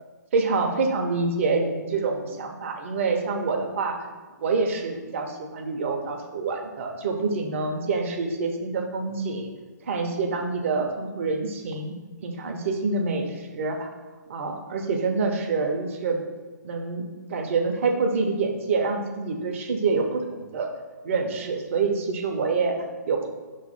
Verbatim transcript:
非常非常理解你这种想法，因为像我的话，我也是比较喜欢旅游到处玩的，就不仅能见识一些新的风景，看一些当地的风土人情，品尝一些新的美食，啊、而且真的是就是能感觉能开阔自己的眼界，让自己对世界有不同的认识。所以其实我也有